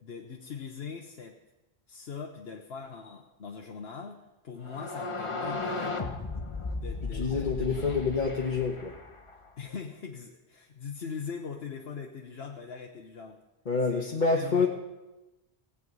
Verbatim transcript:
d'utiliser cette, ça puis de le faire en, dans un journal, pour moi, ça me permet d'utiliser ton téléphone de manière intelligente, quoi. D'utiliser mon téléphone intelligent de manière intelligente. Voilà, le smartphone.